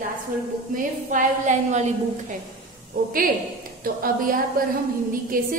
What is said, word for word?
Class work book में five line वाली book है। ओके, तो अब यहाँ पर हम हिंदी कैसे